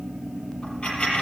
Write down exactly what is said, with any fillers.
(no speech)